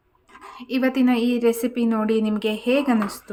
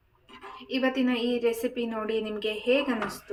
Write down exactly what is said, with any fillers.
ಇವತ್ತಿನ ಈ ರೆಸಿಪಿ ನೋಡಿ ನಿಮಗೆ ಹೇಗೆ ಅನ್ನಿಸ್ತು?